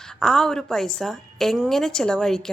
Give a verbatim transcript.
ആ ഒരു പൈസ എങ്ങനെ ചിലവഴിക്കണം